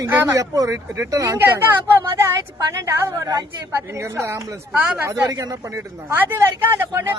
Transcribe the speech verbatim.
அப்போ மொதல் ஆயிடுச்சு பன்னெண்டு ஒரு அஞ்சு பத்து நிமிஷம் அது வரைக்கும் அந்த பொண்ணு